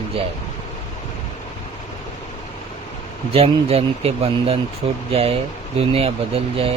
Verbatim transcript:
जाए, जम जम के बंधन छूट जाए, दुनिया बदल जाए।